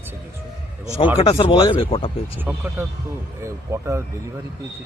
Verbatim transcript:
সংখ্যাটা স্যার বলা যাবে কটা পেয়েছে? সংখ্যাটা তো কটা ডেলিভারি পেয়েছে